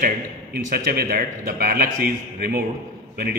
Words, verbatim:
in such a way that the parallax is removed when it is